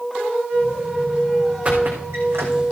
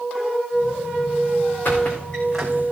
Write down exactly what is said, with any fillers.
(no speech)